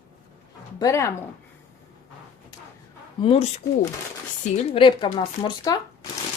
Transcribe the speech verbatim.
Беремо морську сіль. Рибка в нас морська.